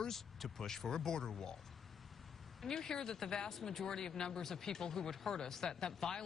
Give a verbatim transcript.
to push for a border wall. When you hear that the vast majority of numbers of people who would hurt us, that, that violence